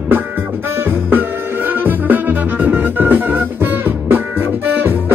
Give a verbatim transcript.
(no speech)